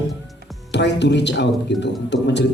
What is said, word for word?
try to reach out gitu untuk menceritakan